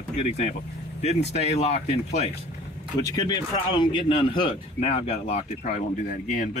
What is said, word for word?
good example. Didn't stay locked in place, which could be a problem getting unhooked. Now I've got it locked. It probably won't do that again. But